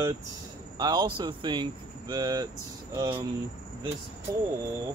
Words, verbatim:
But I also think that um, this whole